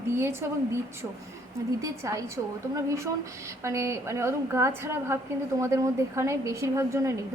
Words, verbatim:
দিয়েছো এবং দিচ্ছ, দিতে চাইছো, তোমরা ভীষণ মানে মানে ওরকম গা ছাড়া ভাব কিন্তু তোমাদের মধ্যে এখানে বেশিরভাগ জনে নেই।